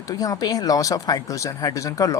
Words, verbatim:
तो यहाँ पे लॉस ऑफ हाइड्रोजन, हाइड्रोजन का